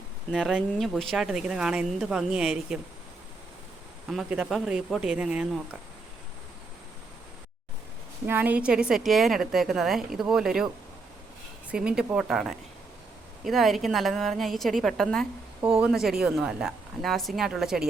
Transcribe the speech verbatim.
നിറഞ്ഞ് ബുഷായിട്ട് നിൽക്കുന്ന കാണാൻ എന്ത് ഭംഗിയായിരിക്കും. നമുക്കിതപ്പം റീപോർട്ട് ചെയ്ത് എങ്ങനെയാണെന്ന് നോക്കാം. ഞാൻ ഈ ചെടി സെറ്റ് ചെയ്യാൻ എടുത്തേക്കുന്നത് ഇതുപോലൊരു സിമെൻറ്റ് പോട്ടാണ്. ഇതായിരിക്കും നല്ലതെന്ന് പറഞ്ഞാൽ ഈ ചെടി പെട്ടെന്ന് പോകുന്ന ചെടിയൊന്നുമല്ല, ലാസ്റ്റിംഗ് ആയിട്ടുള്ള ചെടിയാണ്.